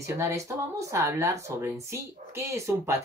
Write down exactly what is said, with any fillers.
mencionar esto, vamos a hablar sobre en sí qué es un patrimonio.